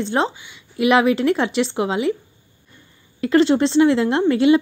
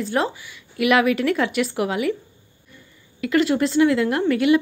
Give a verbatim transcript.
సైజులో ఇలా వీటిని కట్ చేసుకోవాలి. ఇక్కడ చూపిస్తున్న విధంగా మిగిలిన